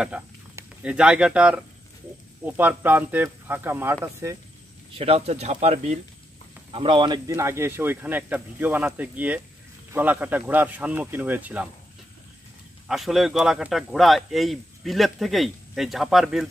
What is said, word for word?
এই জায়গাটার ওপার প্রান্তে ফাঁকা মাঠ আছে, সেটা হচ্ছে ঝাপার বিল। আমরা অনেক দিন আগে এসে ওইখানে একটা ভিডিও বানাতে গিয়ে গলাকাটা ঘোড়ার সম্মুখীন হয়েছিলাম। আসলে ওই গলাকাটা ঘোড়া এই বিলের থেকেই, এই ঝাপার বিল